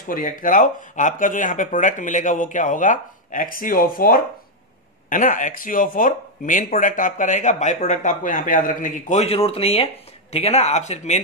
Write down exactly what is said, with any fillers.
इसको रिएक्ट कराओ, आपका जो यहाँ पे प्रोडक्ट मिलेगा वो क्या होगा, एक्स सी ओ फोर, है ना, एक्स सी ओ फोर मेन प्रोडक्ट आपका रहेगा, बाय प्रोडक्ट आपको यहाँ पे याद रखने की कोई जरूरत नहीं है, ठीक है ना, आप सिर्फ मेन